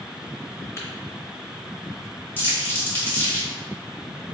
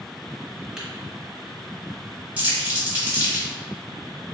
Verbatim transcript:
(no speech)